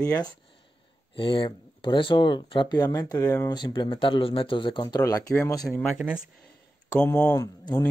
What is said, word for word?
días. Eh, por eso rápidamente debemos implementar los métodos de control. Aquí vemos en imágenes como un